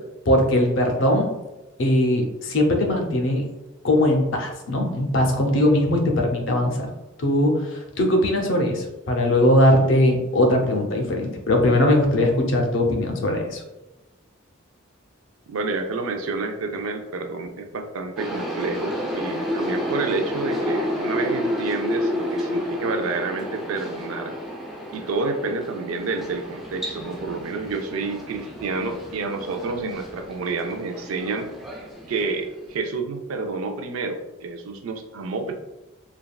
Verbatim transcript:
porque el perdón eh, siempre te mantiene como en paz, ¿no? En paz contigo mismo y te permite avanzar. ¿Tú, tú qué opinas sobre eso? Para luego darte otra pregunta diferente. Pero primero me gustaría escuchar tu opinión sobre eso. Bueno, ya que lo mencionas, este tema del perdón es bastante complejo y también por el hecho de que una vez entiendes lo que significa verdaderamente perdonar, y todo depende también del, del contexto, ¿no? Por lo menos yo soy cristiano y a nosotros en nuestra comunidad nos enseñan que Jesús nos perdonó primero, que Jesús nos amó primero.